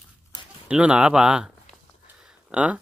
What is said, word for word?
일로 나와봐. 어?